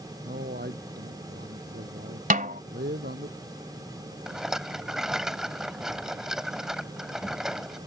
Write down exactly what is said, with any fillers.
Oh, I... Wait, I'm...